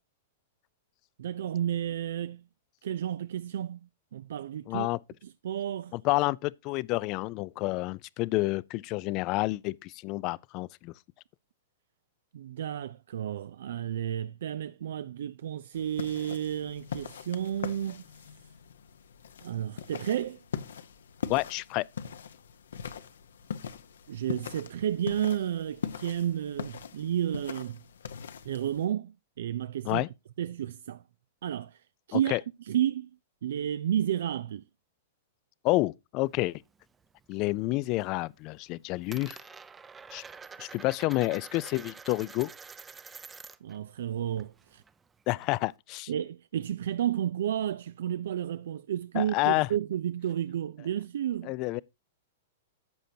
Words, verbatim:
D'accord, mais quel genre de questions? On parle du tout, Ah, du sport. on parle un peu de tout et de rien, donc euh, un petit peu de culture générale, et puis sinon, bah, après, on fait le foot. D'accord. Allez, permette-moi de penser à une question. Alors, t'es prêt? Ouais, je suis prêt. Je sais très bien euh, qui aime euh, lire euh, les romans et ma question Ouais, portait sur ça. Alors, qui a ok. écrit Les Misérables? Oh, ok. Les Misérables, je l'ai déjà lu. Je, je suis pas sûr, mais est-ce que c'est Victor Hugo? Oh, frérot. Et, et tu prétends qu'en quoi tu connais pas la réponse? Est-ce que tu Ah, sais que Victor Hugo? Bien sûr. ah,